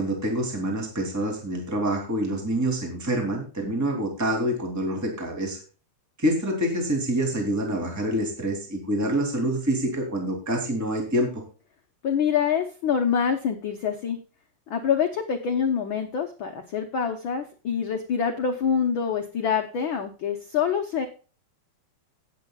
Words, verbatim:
Cuando tengo semanas pesadas en el trabajo y los niños se enferman, termino agotado y con dolor de cabeza. ¿Qué estrategias sencillas ayudan a bajar el estrés y cuidar la salud física cuando casi no hay tiempo? Pues mira, es normal sentirse así. Aprovecha pequeños momentos para hacer pausas y respirar profundo o estirarte, aunque solo sea